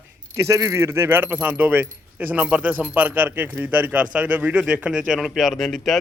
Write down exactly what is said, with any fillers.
ਕਿਸੇ ਵੀ ਵੀਰ ਦੇ ਵੈੜ ਪਸੰਦ ਹੋਵੇ ਇਸ ਨੰਬਰ ਤੇ ਸੰਪਰਕ ਕਰਕੇ ਖਰੀਦਦਾਰੀ ਕਰ ਸਕਦੇ ਹੋ। ਵੀਡੀਓ ਦੇਖਣ ਦੇ ਚੈਨਲ ਨੂੰ ਪਿਆਰ ਦੇਣ ਲਈ